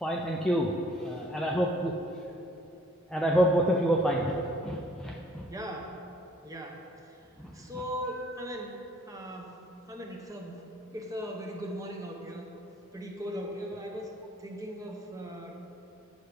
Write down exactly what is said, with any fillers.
Fine, thank you. Uh, and I hope and I hope both of you are fine. Yeah, yeah. So I mean, uh, I mean, it's a it's a very good morning out here. Pretty cold out here. I was thinking of uh,